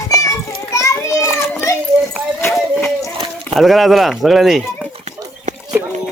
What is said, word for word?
आज करा चला सगळ्यांनी.